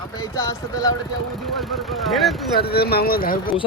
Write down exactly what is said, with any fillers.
आता याचा असतं त्याला आवडत दिवसभर मामा दहा रुपये